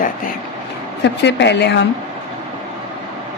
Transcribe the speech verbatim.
जाता है। सबसे पहले हम